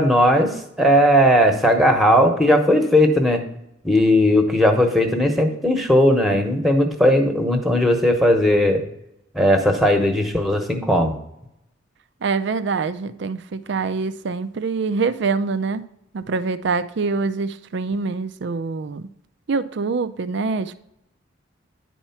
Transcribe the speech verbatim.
nós é, se agarrar ao que já foi feito, né? E o que já foi feito nem sempre tem show, né? E não tem muito, fa- muito onde você fazer é, essa saída de shows assim como. É verdade, tem que ficar aí sempre revendo, né? Aproveitar que os streamers, o YouTube, né?